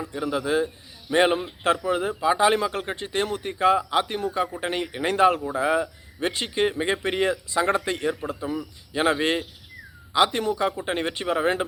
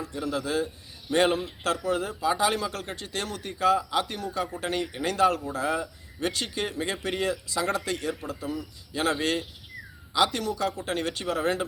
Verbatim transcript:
இருந்தது. மேலும் தற்பொழுது பாட்டாளி மக்கள் கட்சி தேமுதிக அதிமுக கூட்டணியில் இணைந்தால் கூட வெற்றிக்கு மிகப்பெரிய சங்கடத்தை ஏற்படுத்தும். எனவே அதிமுக கூட்டணி வெற்றி பெற வேண்டும்